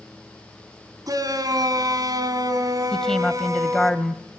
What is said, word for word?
He came up into the garden.